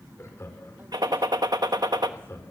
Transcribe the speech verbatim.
(no speech)